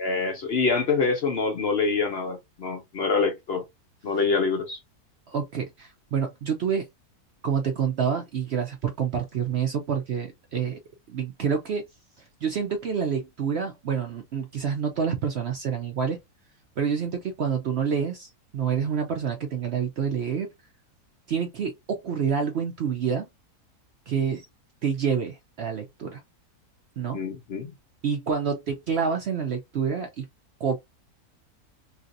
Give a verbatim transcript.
Eso. Y antes de eso no, no leía nada, no, no era lector, no leía libros. Ok, bueno, yo tuve, como te contaba, y gracias por compartirme eso, porque eh, di- creo que yo siento que la lectura, bueno, n- n- quizás no todas las personas serán iguales, pero yo siento que cuando tú no lees, no eres una persona que tenga el hábito de leer, tiene que ocurrir algo en tu vida que te lleve a la lectura, ¿no? Ujú. Y cuando te clavas en la lectura y